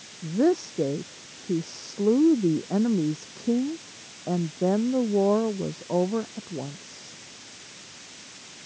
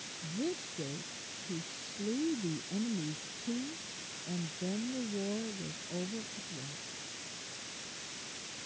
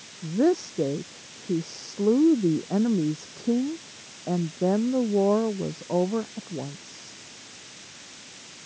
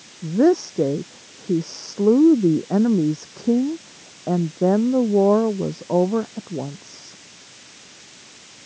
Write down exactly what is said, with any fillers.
This day he slew the enemy's king, and then the war was over at once.